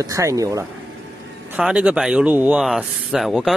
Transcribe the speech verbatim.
太牛了，它这个柏油路，哇塞！我刚